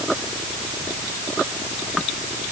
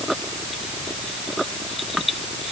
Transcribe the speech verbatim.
(no speech)